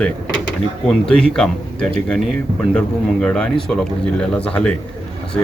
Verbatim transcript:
आणि कोणतंही काम त्या ठिकाणी पंढरपूर, मंगळवेढा आणि सोलापूर जिल्ह्याला झालं आहे